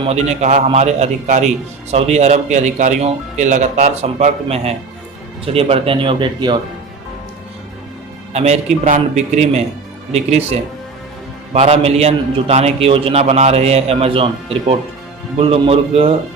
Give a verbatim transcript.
मोदी ने कहा हमारे अधिकारी सऊदी अरब के अधिकारियों के लगातार संपर्क में हैं। चलिए बढ़ते हैं न्यू अपडेट की ओर। अमेरिकी ब्रांड बिक्री में बिक्री से बारह मिलियन जुटाने की योजना बना रही है अमेजॉन। रिपोर्ट। बुलमुर्ग